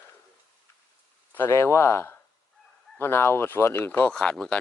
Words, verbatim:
แสดงว่ามะนาวสวนอื่นก็ขาดเหมือนกัน